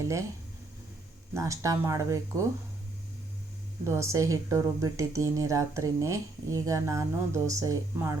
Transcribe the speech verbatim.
ಮೇಲೆ ನಾಷ್ಟ ಮಾಡಬೇಕು. ದೋಸೆ ಹಿಟ್ಟು ರುಬ್ಬಿಟ್ಟಿದ್ದೀನಿ ರಾತ್ರಿನೇ. ಈಗ ನಾನು ದೋಸೆ ಮಾಡಿ